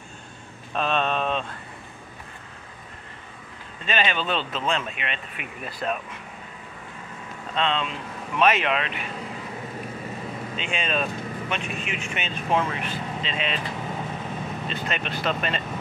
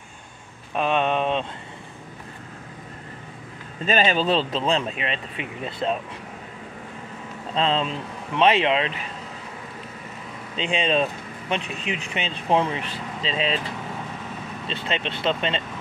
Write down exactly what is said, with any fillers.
Uh, and then I have a little dilemma here. I have to figure this out. Um, my yard, they had a bunch of huge transformers that had this type of stuff in it.